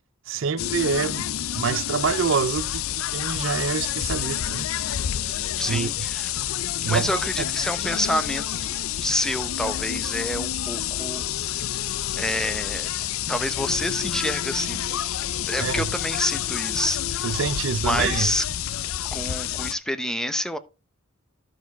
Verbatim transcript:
sempre é mais trabalhoso que quem já é especialista, né? Sim. Mas eu acredito que isso é um pensamento seu, talvez. É um pouco... É, talvez você se enxerga assim. É porque eu também sinto isso. Você sente isso, mas com, com experiência eu